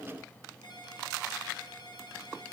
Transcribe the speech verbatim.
(no speech)